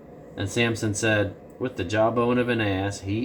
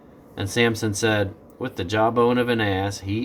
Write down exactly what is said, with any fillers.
And Samson said, "With the jawbone of an ass he